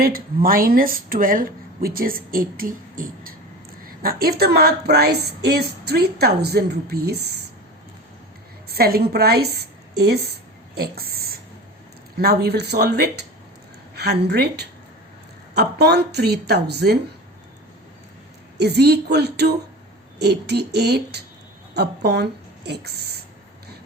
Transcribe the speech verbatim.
minus twelve, which is eighty-eight. Now, if the mark price is three thousand rupees, selling price is X. Now, we will solve it. one hundred upon three thousand is equal to eighty-eight upon X.